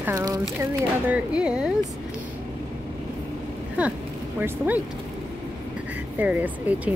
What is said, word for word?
pounds, and the other is, huh, where's the weight? There it is, eighteen